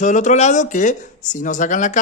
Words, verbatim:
del otro lado que si no sacan la cara